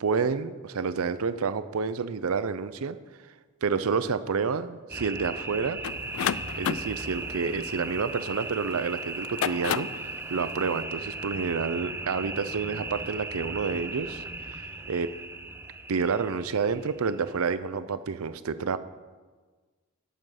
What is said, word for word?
pueden, o sea, los de adentro del trabajo pueden solicitar la renuncia, pero solo se aprueba si el de afuera, es decir, si, el que, si la misma persona, pero la, la que es del cotidiano, lo aprueba. Entonces, por lo general, ahorita estoy en esa parte en la que uno de ellos eh, pidió la renuncia adentro, pero el de afuera dijo, no, papi, usted trabaja